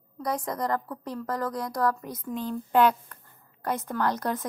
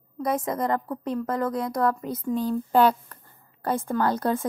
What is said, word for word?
guys अगर आपको pimple हो गए हैं तो आप इस नीम पैक का इस्तेमाल कर सकते